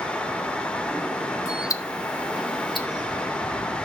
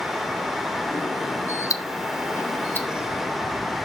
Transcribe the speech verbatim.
(no speech)